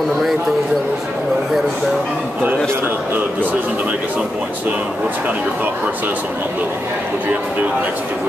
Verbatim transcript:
The main things that was, you know, had us down. They've got a, a decision to make at some point soon. What's kind of your thought process on, on the, what you have to do in the next few weeks?